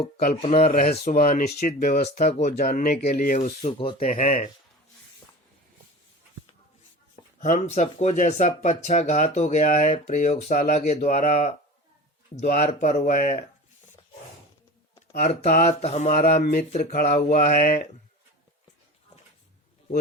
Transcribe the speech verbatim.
कल्पना, रहस्य व निश्चित व्यवस्था को जानने के लिए उत्सुक होते हैं। हम सबको जैसा पक्षाघात हो गया है, प्रयोगशाला के द्वारा द्वार पर वह अर्थात हमारा मित्र खड़ा हुआ है।